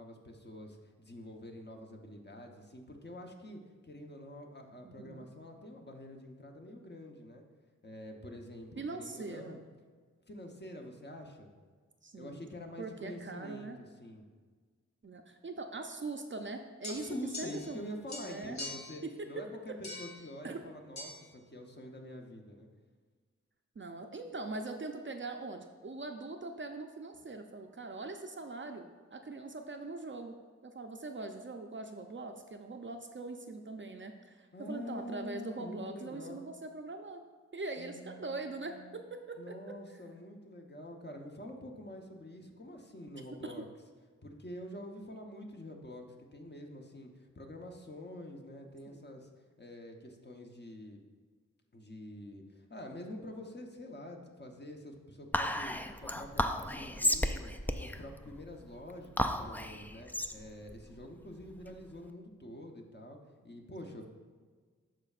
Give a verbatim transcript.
novas pessoas desenvolverem novas habilidades, assim, porque eu acho que, querendo ou não, a, a programação ela tem uma barreira de entrada meio grande, né? É, por exemplo... Financeira. Financeira, você acha? Sim. Eu achei que era mais porque de conhecimento, é caro, né? Assim. Não. Então, assusta, né? É isso que sempre... É isso que eu ia falar, é. Então, você, não é qualquer pessoa que olha e fala, nossa, isso aqui é o sonho da minha vida, né? Não, então, mas eu tento pegar onde? O adulto eu pego no financeiro. Eu falo, cara, olha esse salário. A criança eu pego no jogo. Eu falo, você gosta de jogo? Gosta de Roblox? Que é no Roblox que eu ensino também, né? Eu ah, falo, então, através do Roblox eu ensino você a programar. E aí eles ficam doidos, né? Nossa, muito legal, cara. Me fala um pouco mais sobre isso. Como assim no Roblox? Porque eu já ouvi falar muito de Roblox, que tem mesmo, assim, programações, né? Tem essas é, questões de... de ah, mesmo para você, sei lá, fazer seus seu próprias primeiras lojas, né? É, esse jogo inclusive viralizou no mundo todo e tal. E poxa,